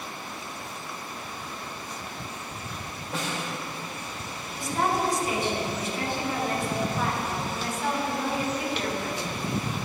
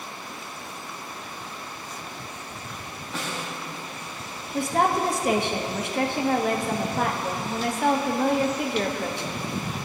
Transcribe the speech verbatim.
We stopped at a station and were stretching our legs on the platform when I saw a familiar figure approaching.